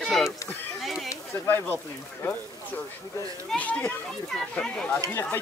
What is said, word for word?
Zeg mij wat, vriend. Zo, sneakers. Hij is niet echt